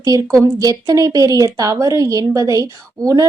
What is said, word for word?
தீர்க்கும் எத்தனை பெரிய தவறு என்பதை உணர்